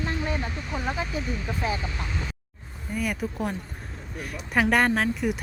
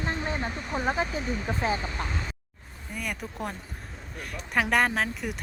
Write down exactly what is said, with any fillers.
นั่งเล่นนะทุกคนแล้วก็จะดื่มกาแฟกับป๋าเนี่ยทุกคนทางด้านนั้นคือ